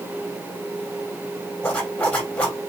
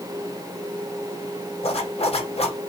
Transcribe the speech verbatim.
(no speech)